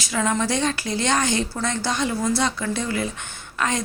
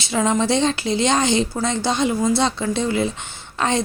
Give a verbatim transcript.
मिश्रणामध्ये घातलेली आहे. पुन्हा एकदा हलवून झाकण ठेवलेलं आहे.